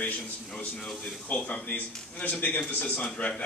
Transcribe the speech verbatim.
Notice notably the coal companies, and there's a big emphasis on direct